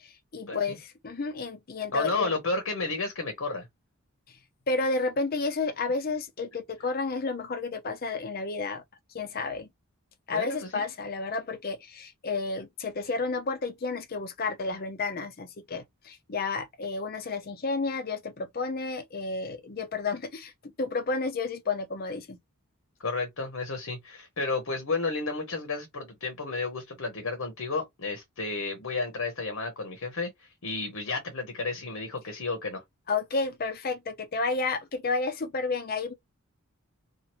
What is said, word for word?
Y Pues sí. pues, ujú, y, y O entonces, no, lo peor que me diga es que me corra. pero de repente, y eso, a veces el que te corran es lo mejor que te pasa en la vida, quién sabe. A Bueno, veces pues sí. pasa, la verdad, porque eh, se te cierra una puerta y tienes que buscarte las ventanas, así que ya eh, uno se las ingenia, Dios te propone, eh, yo, perdón, tú propones, Dios dispone, como dicen. Correcto, eso sí. Pero pues bueno, Linda, muchas gracias por tu tiempo. Me dio gusto platicar contigo. Este, voy a entrar a esta llamada con mi jefe y pues ya te platicaré si me dijo que sí o que no. Ok, perfecto, que te vaya, que te vaya súper bien ahí.